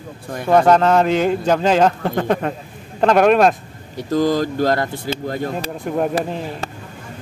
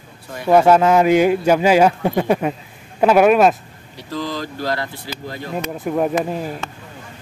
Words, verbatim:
suasana di jamnya ya. Kenapa berapa nih Mas? Itu dua ratus ribu aja. Ini dua ratus ribu aja nih.